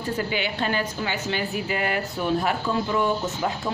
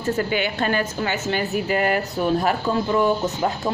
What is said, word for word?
تتبعي قناه ام عثمان زيدات، ونهاركم مبروك وصباحكم